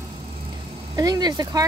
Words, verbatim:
I think there's a car